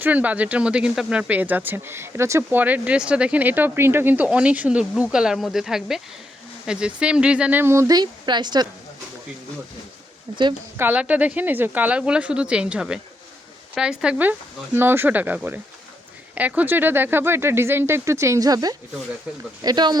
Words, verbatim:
Student বাজেটের মধ্যে কিন্তু আপনারা পেয়ে যাচ্ছেন। এটা হচ্ছে পরের ড্রেসটা দেখেন, এটাও প্রিন্টটা কিন্তু অনেক সুন্দর, ব্লু কালার মধ্যে থাকবে। এই যে সেম ডিজাইনের মধ্যেই প্রাইসটা, যে কালারটা দেখেন, এই যে কালারগুলো শুধু চেঞ্জ হবে। প্রাইস থাকবে নয়শো টাকা করে। এক হচ্ছে এটা দেখাবো, এটা ডিজাইনটা একটু চেঞ্জ হবে, এটাও